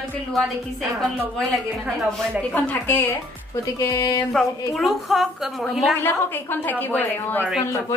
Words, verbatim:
লোৱা দেখিছে এখন লবই লাগে মানে এখন থাকে গতিকে পুৰুষ হক মহিলা হক এখন থাকিবই লাগে এখন লব